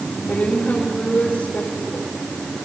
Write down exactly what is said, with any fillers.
But income grew acceptably.